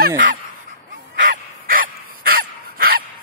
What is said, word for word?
Yeah.